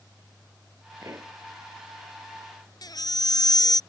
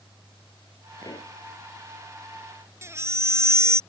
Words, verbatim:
(no speech)